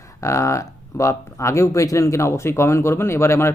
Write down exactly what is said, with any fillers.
বা আগেও পেয়েছিলেন কিনা অবশ্যই কমেন্ট করবেন। এবারে আমার